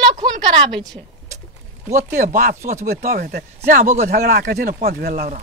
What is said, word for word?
खून कराबै छै ओते बात सोचबै तब हेतै श्याम बगो झगड़ा कहै छै ने पांच भेल लौरा